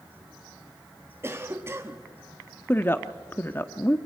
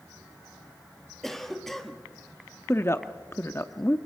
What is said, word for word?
Put it up, put it up. Whoop.